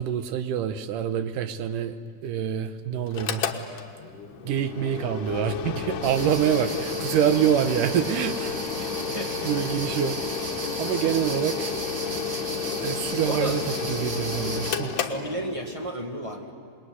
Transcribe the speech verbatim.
Bulutsa yiyorlar işte. Arada birkaç tane e, ne oluyor? Geyik meyik avlıyorlar. Avlamaya bak. Tutuyorlar yiyorlar yani. Böyle giriş yok. Ama genel olarak e, sürü haline takılıyor. Zombilerin yaşama ömrü var mı?